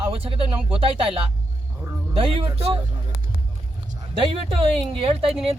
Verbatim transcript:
ಅವಶ್ಯಕತೆ ನಮ್ಗೆ ಗೊತ್ತಾಯ್ತಾ ಇಲ್ಲ. ದಯವಿಟ್ಟು ದಯವಿಟ್ಟು ಹಿಂಗೆ ಹೇಳ್ತಾ ಇದ್ದೀನಿ ಅಂತ